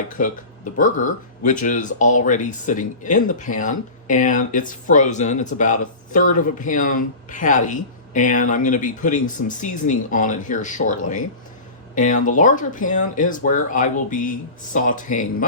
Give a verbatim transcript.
cook the burger, which is already sitting in the pan, and it's frozen. It's about a third of a pound patty, and I'm going to be putting some seasoning on it here shortly. And the larger pan is where I will be sauteing